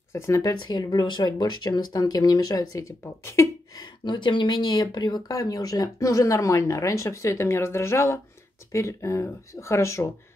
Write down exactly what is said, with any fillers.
Кстати, на пяльцах я люблю вышивать больше, чем на станке. Мне мешают все эти палки. Но, тем не менее, я привыкаю, мне уже, уже нормально. Раньше все это меня раздражало, теперь э, хорошо.